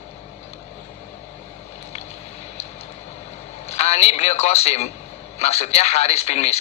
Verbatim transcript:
Ani bin Qasim, maksudnya Haris bin Miskin.